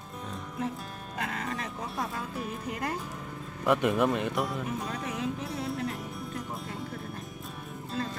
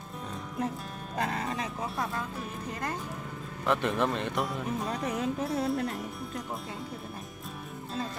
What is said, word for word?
Này, à, này có quả bao tử như thế đấy. Bao tử ngâm này tốt hơn. Ừ, bao tử ngâm tốt hơn cái này, không cho có kém thử này. Cái này